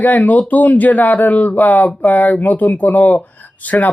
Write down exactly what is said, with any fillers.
নতুন জেনারেল নতুন কোনো সেনা